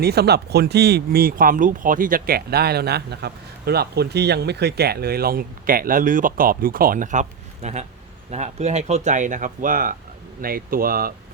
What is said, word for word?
นี้สำหรับคนที่มีความรู้พอที่จะแกะได้แล้วนะนะครับสำหรับคนที่ยังไม่เคยแกะเลยลองแกะแล้วรื้อประกอบดูก่อนนะครับนะฮะนะฮะเพื่อให้เข้าใจนะครับว่าในตัว